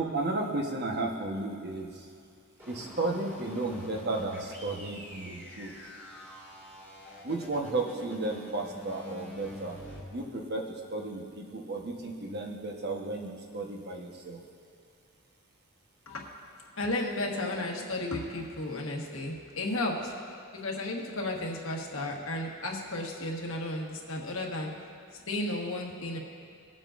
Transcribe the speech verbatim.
Another question I have for you is, is studying alone better than studying in a group? Which one helps you learn faster or better? Do you prefer to study with people, or do you think you learn better when you study by yourself? I learn better when I study with people, honestly. It helps because I'm able to cover things faster and ask questions when I don't understand, other than staying on one thing